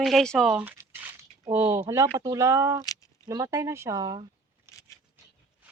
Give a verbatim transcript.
Guys, oh. Oh, hala, patula. Namatay na siya.